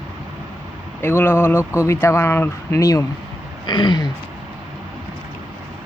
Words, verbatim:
এগুলো হলো কবিতা বানানোর নিয়ম।